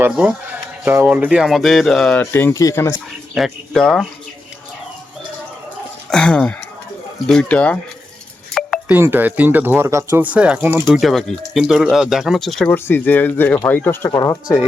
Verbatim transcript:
পারবো। তা অলরেডি আমাদের ট্যাঙ্কি এখানে একটা, দুইটা, তিনটায় তিনটা ধোয়ার কাজ চলছে, এখনও দুইটা বাকি। কিন্তু দেখানোর চেষ্টা করছি যে যে হোয়াইট ওয়াশটা করা হচ্ছে